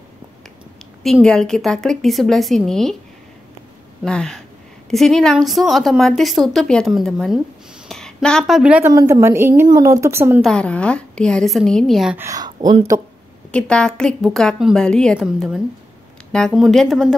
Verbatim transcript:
tinggal kita klik di sebelah sini. Nah, di sini langsung otomatis tutup ya teman-teman. Nah, apabila teman-teman ingin menutup sementara di hari Senin ya, untuk kita klik buka kembali ya teman-teman. Nah, kemudian teman-teman